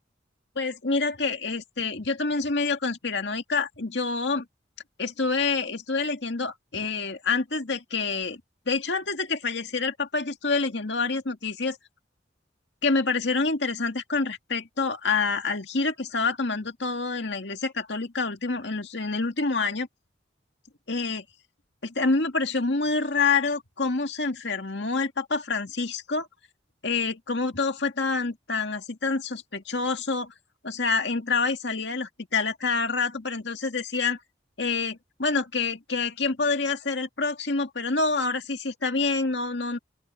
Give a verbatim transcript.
Pues mira que este, yo también soy medio conspiranoica. Yo estuve, estuve leyendo eh, antes de que, de hecho, antes de que falleciera el Papa, yo estuve leyendo varias noticias que me parecieron interesantes con respecto a- al giro que estaba tomando todo en la Iglesia Católica último, en los- en el último año. Eh, este, a mí me pareció muy raro cómo se enfermó el Papa Francisco, eh, cómo todo fue tan, tan así, tan sospechoso. O sea, entraba y salía del hospital a cada rato, pero entonces decían, eh, bueno, que, que quién podría ser el próximo, pero no, ahora sí, sí está bien, no, no.